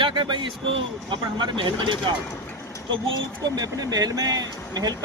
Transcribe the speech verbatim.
क्या कि भाई इसको अपन हमारे महल में लेकर आओ, तो वो उसको मैं अपने महल में महल